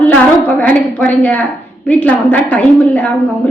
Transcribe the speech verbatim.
எல்லாரும் இப்போ வேலைக்கு போகிறீங்க, வீட்டில் வந்தால் டைம் இல்லை, அவங்க